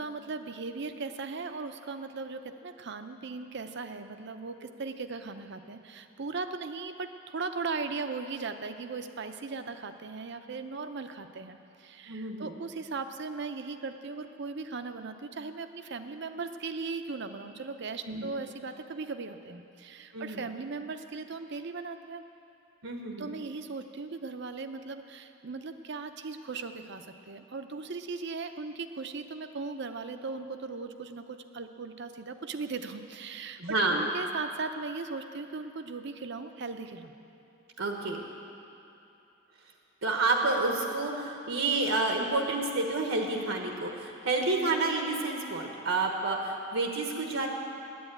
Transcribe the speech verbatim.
का मतलब बिहेवियर कैसा है और उसका मतलब जो कहते हैं ना खान-पीन कैसा है, मतलब वो किस तरीके का खाना खाते हैं। पूरा तो नहीं बट थोड़ा-थोड़ा आइडिया हो ही जाता है कि वो स्पाइसी ज़्यादा खाते हैं या फिर नॉर्मल खाते हैं। हुँ, हुँ, तो हुँ। उस हिसाब से मैं यही करती हूँ, अगर कोई भी खाना बनाती हूँ, चाहे मैं अपनी फैमिली मेंबर्स के लिए ही क्यों ना बनाऊँ, चलो गेस्ट हुँ, तो हुँ। ऐसी बात है कभी-कभी होते हैं। हुँ, बट फैमिली हुँ। मेंबर्स के लिए तो हम डेली बनाते हैं। हुँ, हुँ, तो मैं हुँ। यही सोचती हूँ कि घरवाले मतलब मतलब क्या चीज़ खुश होके खा सकते हैं, और दूसरी चीज़ ये है उनकी खुशी, तो मैं कहूँ घरवाले तो उनको तो रोज़ कुछ ना कुछ अल उल्टा-सीधा कुछ भी दे दो। बट उनके हाँ, साथ-साथ मैं ये सोचती हूँ कि उनको जो भी खिलाऊँ हेल्दी खिलाऊँ। ओके। तो आप उसको ये अ, इम्पोर्टेंस देते हो हेल्दी खाने को। हेल्दी खाना इन द सेंस व्हाट? आप वेजिज़ को ज़्यादा